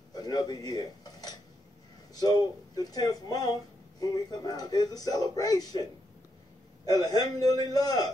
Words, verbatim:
another year. So the tenth month, when we come out, is a celebration. Alhamdulillah.